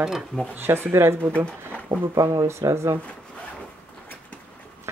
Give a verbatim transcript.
Сейчас убирать буду. Обувь помою сразу.